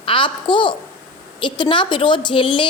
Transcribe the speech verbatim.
आपको इतना विरोध झेलने